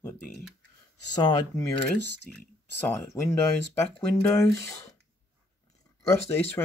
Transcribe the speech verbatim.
with the side mirrors, the side windows, back windows. The rest of the Easter